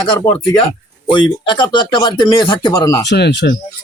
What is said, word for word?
থাকার পর থেকে ওই একা তো একটা বাড়িতে মেয়ে থাকতে পারে না। শুনেন শুনেন